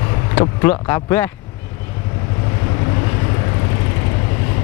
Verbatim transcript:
Ceblok kabeh.